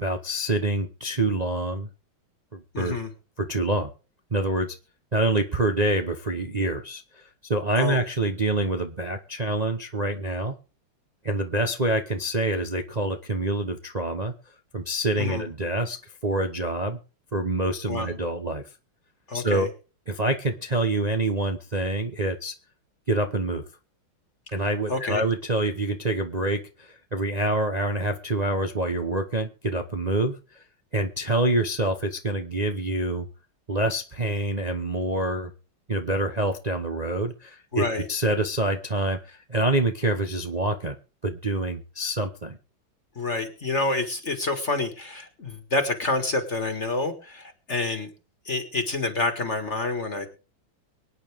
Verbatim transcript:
about sitting too long for for Mhm. for too long. In other words, not only per day, but for years. So I'm Oh, actually dealing with a back challenge right now, and the best way I can say it is they call it cumulative trauma from sitting at a mhm. desk for a job for most of my Wow. adult life. Okay. So if I could tell you any one thing, it's get up and move. And I would and I Okay. would tell you if you could take a break every hour, hour and a half, two hours while you're working, get up and move, and tell yourself it's gonna give you less pain and more, you know, better health down the road if you Right. set aside time, and I don't even care if it's just walking, but doing something. Right. You know, it's it's so funny. That's a concept that I know, and it, it's in the back of my mind when I